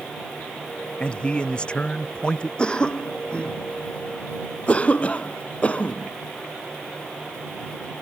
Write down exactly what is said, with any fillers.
And he in his turn pointed